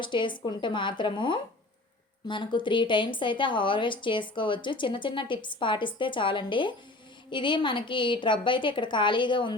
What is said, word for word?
Harvest చేసుకుంటే మాత్రము మనకు త్రీ టైమ్స్ అయితే హార్వెస్ట్ చేసుకోవచ్చు. చిన్న చిన్న టిప్స్ పాటిస్తే చాలండి. ఇది మనకి ట్రబ్ అయితే ఇక్కడ ఖాళీగా ఉంది.